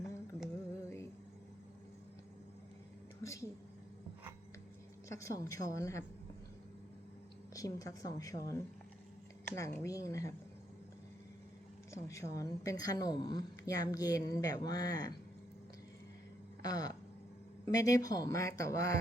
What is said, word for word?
มากเลยดูสิสักสองช้อนนะครับชิมสักสองช้อนหลังวิ่งนะครับสองช้อนเป็นขนมยามเย็นแบบว่าเอ่อไม่ได้ผอมมากแต่ว่า